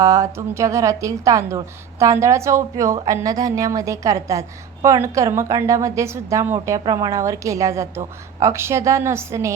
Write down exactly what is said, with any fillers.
तुमच्या घरातील तांदूळ तांदळाचा उपयोग अन्नधान्यामध्ये करतात, पण कर्मकांडामध्ये सुद्धा मोठ्या प्रमाणावर केला जातो. अक्षता नसणे